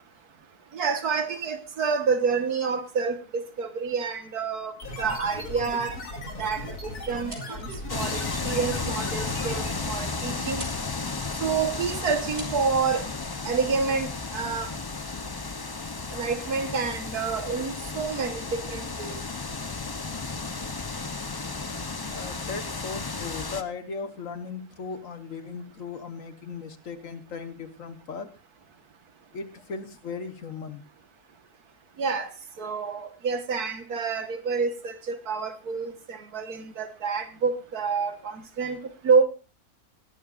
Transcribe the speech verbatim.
Yeah, so I think it's uh, the journey of self discovery and uh, the idea that the wisdom comes for experience, not just uh, for teaching. So keep searching for elegant uh, enlightenment and uh, in so many different ways. Uh, that's so true. The idea of learning through or living through or making mistake and trying different path, it feels very human. Yes, so yes, and the river is such a powerful symbol in the that book, the constant flow.